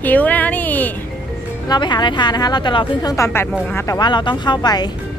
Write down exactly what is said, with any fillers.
หิวแล้วนี่เราไปหาอะไรทานนะคะเราจะรอขึ้นเครื่องตอนแปดโมงนะคะแต่ว่าเราต้องเข้าไป